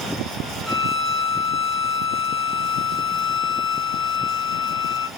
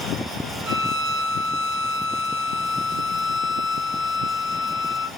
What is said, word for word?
(no speech)